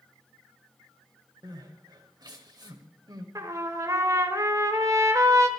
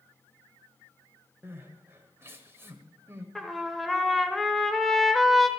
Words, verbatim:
(no speech)